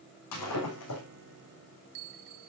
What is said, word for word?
(no speech)